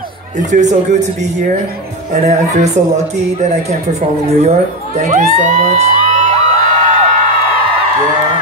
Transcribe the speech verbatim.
It feels so good to be here, and I feel so lucky that I can perform in New York. Thank you so much. Yeah.